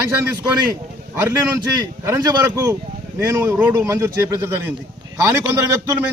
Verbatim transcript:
Sanction తీసుకొని early నుంచి కరంజీ వరకు నేను రోడ్డు మంజూరు చేయించడం జరిగింది. కానీ కొందరు వ్యక్తులు